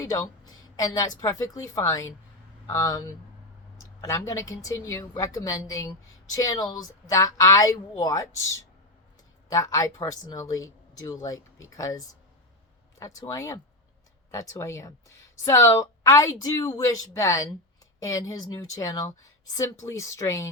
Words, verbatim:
they don't, and that's perfectly fine. Um, but I'm going to continue recommending channels that I watch, that I personally do like, because that's who I am. That's who I am. So I do wish Ben and his new channel, Simply Strange,